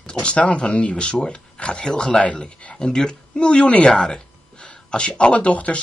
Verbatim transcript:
Het ontstaan van een nieuwe soort gaat heel geleidelijk en duurt miljoenen jaren. Als je alle dochters